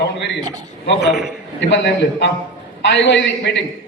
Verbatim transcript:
Sound పెరిగింది, no problem, ఇబ్బంది ఏం లేదు. ఇగో ఇది మీటింగ్.